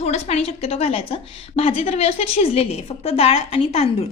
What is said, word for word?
थोडंच पाणी शक्यतो घालायचं. भाजी तर व्यवस्थित शिजलेली आहे, फक्त डाळ आणि तांदूळ